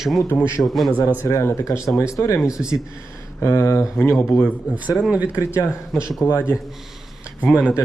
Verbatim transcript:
Чому? Тому що от в мене зараз реально така ж сама історія. Мій сусід, е, в нього було всередину відкриття на шоколаді. В мене теж